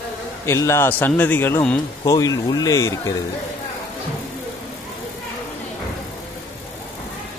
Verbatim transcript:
எல்லா சன்னதிகளும் கோயில் உள்ளே இருக்கிறது.